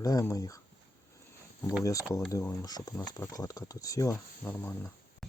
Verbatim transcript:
Вставляємо їх. Обов'язково дивимося, щоб у нас прокладка тут сіла нормально.